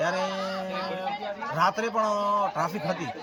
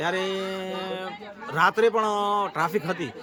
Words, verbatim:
ત્યારે રાત્રે પણ ટ્રાફિક હતી